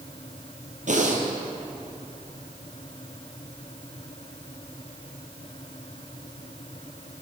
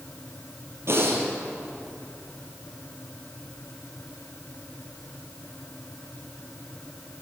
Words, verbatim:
(no speech)